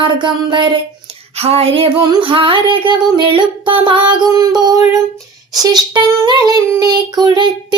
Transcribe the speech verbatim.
മാർഗം വരെ ഹാര്യവും ഹാരകവും എളുപ്പമാകുമ്പോഴും ശിഷ്ടങ്ങൾ എന്നെ കുഴപ്പി